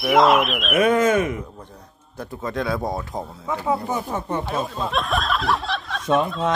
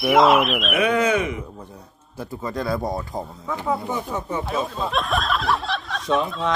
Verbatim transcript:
对对对，我这这都搁这来不好炒呢。爽快。